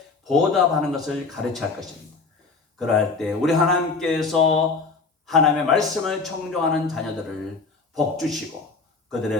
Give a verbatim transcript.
보답하는 것을 가르쳐야 할 것입니다. 그럴 때 우리 하나님께서 하나님의 말씀을 청종하는 자녀들을 복 주시고 그들의